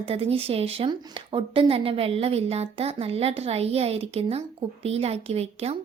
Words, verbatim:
ത്തതിന് ശേഷം ഒട്ടും തന്നെ വെള്ളമില്ലാത്ത നല്ല ഡ്രൈ ആയിരിക്കുന്ന കുപ്പിയിലാക്കി വെക്കാം.